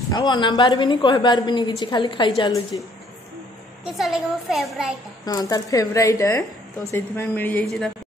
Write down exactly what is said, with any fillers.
ଆଉ ଅନାବାର ବିନି କହିବାର ବିନି କିଛି ଖାଲି ଖାଇ ଚାଲୁଛି ହଁ ତାର ଫେଭରାइट है तो से मिल जाइए।